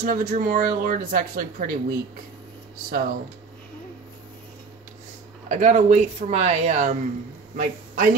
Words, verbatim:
of a Dream Warlord is actually pretty weak, so I gotta wait for my um my I need